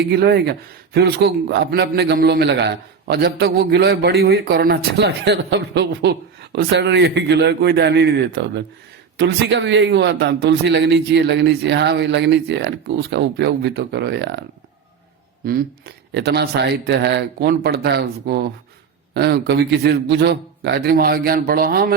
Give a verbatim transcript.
गिलोय क्या, फिर उसको अपने अपने गमलों में लगाया और जब तक वो गिलोय बड़ी हुई कोरोना चला गया, अब लोग वो वो सड़ रही है गिलोय, कोई ध्यान ही नहीं देता उधर। तुलसी का भी यही हुआ था, तुलसी लगनी चाहिए लगनी चाहिए, हाँ भाई लगनी चाहिए यार, उसका उपयोग भी तो करो यार। हम्म इतना साहित्य है, कौन पढ़ता है उसको? कभी किसी से पूछो गायत्री महाविज्ञान पढ़ो, हाँ मैं